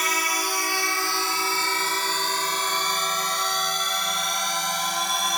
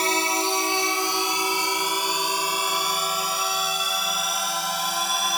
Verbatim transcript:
(no speech)